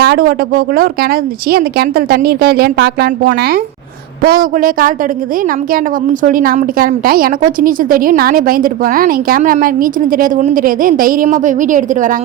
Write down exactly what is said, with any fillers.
ஆடு ஓட்ட போகக்குள்ளே ஒரு கிணறு இருந்துச்சு. அந்த கிணத்துல தண்ணி இருக்கா இல்லையான்னு பார்க்கலான்னு போனேன். போகக்குள்ளே கால் தடுங்குது. நமக்கு ஏன்டா வம்புன்னு சொல்லி நான் மட்டும் கிளம்பிட்டேன். எனக்கோ நீச்சல் தெரியும், நானே பயந்துட்டு போனேன். என் கேமராமேன் நீச்சலும் தெரியாது, ஒன்றும் தெரியாது. தைரியமாக போய் வீடியோ எடுத்துகிட்டு வராங்க.